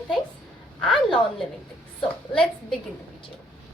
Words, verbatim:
things and lawn living things. So let's begin the video.